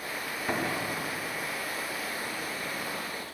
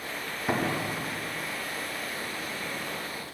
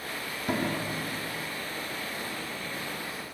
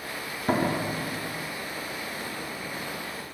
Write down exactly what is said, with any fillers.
(no speech)